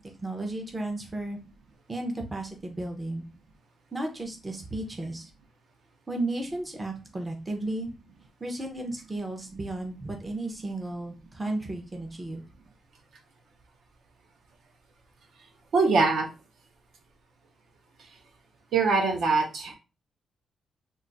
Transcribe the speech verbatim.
technology transfer, and capacity building, not just the speeches. When nations act collectively, resilience scales beyond what any single country can achieve. Well, yeah, you're right on that.